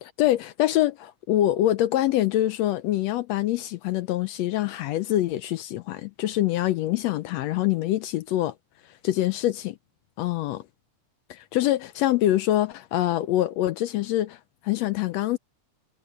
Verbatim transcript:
对，但是我我的观点就是说，你要把你喜欢的东西让孩子也去喜欢，就是你要影响他，然后你们一起做这件事情。嗯，就是像比如说，呃，我我之前是很喜欢弹钢琴。